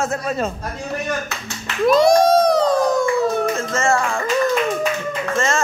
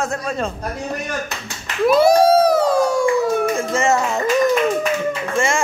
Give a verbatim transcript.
Servonya. Tadi yun. Woo! Saya. Woo! Saya.